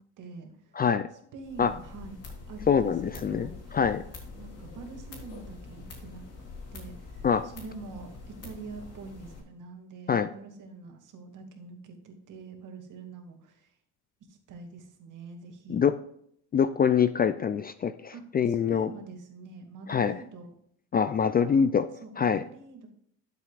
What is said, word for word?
て、はい。スペインが、あ、はい、あるんですそうなんですね。けど、はい。なんかバルセロナだけ行けなくて、あ、それもイタリアっぽいんですけど、なんではい。バルセロナそうだけ抜けてて、バルセロナも行きたいですね、ぜひ。ど、どこに行かれたんでしたっけ、スあ、ペイスンの。ペインはですね、マドはい。リードあ、マドリード。はい。マドリード